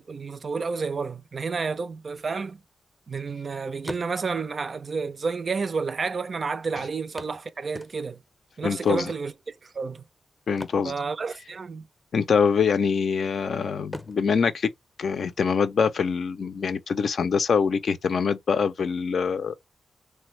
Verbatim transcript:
متطوره قوي زي بره. احنا هنا يا دوب فاهم، بن بيجي لنا مثلا ديزاين جاهز ولا حاجه، واحنا نعدل عليه نصلح فيه حاجات كده. ونفس فهمت الكلام في قصدك الفيرجن برضه. فهمت قصدك فبس يعني. انت يعني آه، بما انك ليك اهتمامات بقى في ال... يعني بتدرس هندسة وليك اهتمامات بقى في ال...